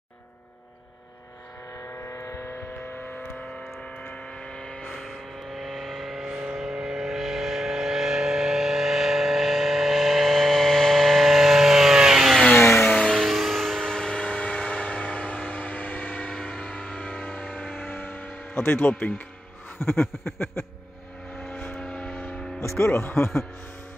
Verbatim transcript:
Altijd looping. Oscuro.